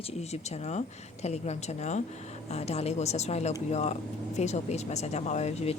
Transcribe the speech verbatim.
YouTube channel Telegram channel ဒါလေးကို subscribe လုပ်ပြီးတော့ Facebook page Messenger မှာပဲဖြစ်ဖြစ်